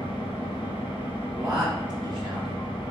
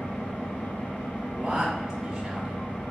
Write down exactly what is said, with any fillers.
Wow.